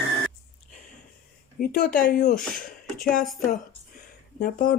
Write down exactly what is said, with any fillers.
I tutaj już ciasto na